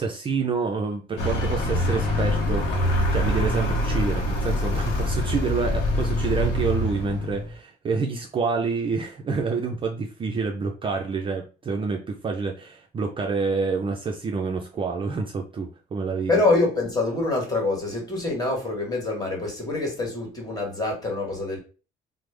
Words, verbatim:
l'assassino, per quanto possa essere esperto, cioè mi deve sempre uccidere, nel senso posso uccidere, posso uccidere anche io lui, mentre eh, gli squali la vedo un po' difficile bloccarli, cioè secondo me è più facile bloccare un assassino che uno squalo, non so tu come la vedi. Però io ho pensato pure un'altra cosa, se tu sei naufrago in mezzo al mare, può essere pure che stai su tipo una zattera o una cosa del